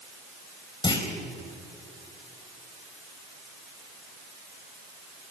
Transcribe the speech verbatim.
(no speech)